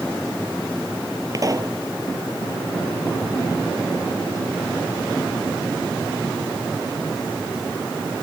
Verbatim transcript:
(no speech)